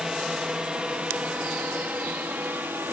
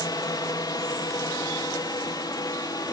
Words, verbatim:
(no speech)